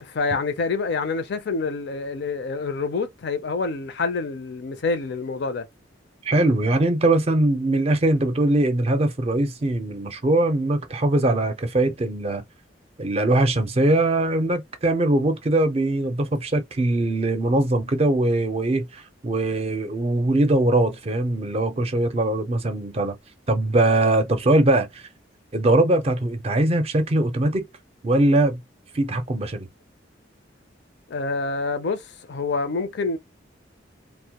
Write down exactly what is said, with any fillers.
فيعني تقريبا يعني انا شايف ان ال- ال- الروبوت هيبقى هو الحل المثالي للموضوع ده. حلو. يعني انت مثلا من الاخر انت بتقول لي ان الهدف الرئيسي من المشروع انك تحافظ على كفاءة ال- الألواح الشمسية، انك تعمل روبوت كده بينظفها بشكل منظم كده و- وايه و- وليه دورات، فاهم؟ اللي هو كل شوية يطلع مثلا بتاع ده. طب طب سؤال بقى، الدورات بقى بتاعته انت عايزها بشكل اوتوماتيك ولا في تحكم بشري؟ آه بص، هو ممكن